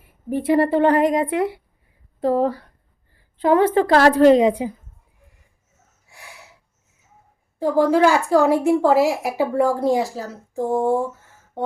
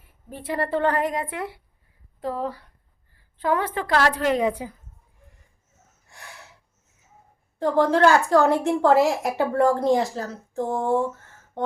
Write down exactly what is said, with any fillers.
বিছানা তোলা হয়ে গেছে, তো সমস্ত কাজ হয়ে গেছে। তো বন্ধুরা, আজকে অনেক দিন পরে একটা ব্লগ নিয়ে আসলাম। তো